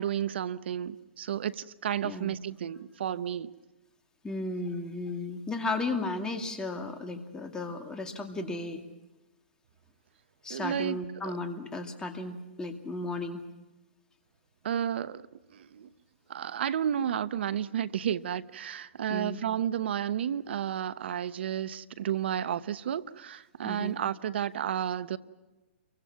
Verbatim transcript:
doing something. So it's kind of Yeah. messy thing for me. Hmm. Then how do you manage uh, like the, the rest of the day, Like starting from one, uh, starting like morning? uh, I don't know how to manage my day, but uh, Mm. from the morning, uh, I just do my office work, and Mm-hmm. after that, uh, the